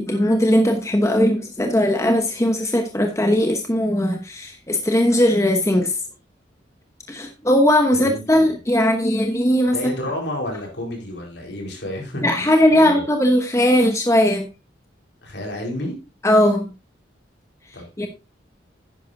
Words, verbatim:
المود اللي انت بتحبه قوي المسلسلات ولا لا، بس في مسلسل اتفرجت عليه اسمه سترينجر سينجز. هو مسلسل يعني ليه ده ايه، مثلا، دراما ولا كوميدي ولا ايه؟ مش فاهم. لا حاجة ليها علاقة بالخيال شوية. خيال علمي. او طب يعني